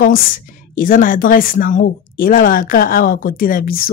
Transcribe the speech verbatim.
réponse eza na adresse nango elabaka awa côté na biso.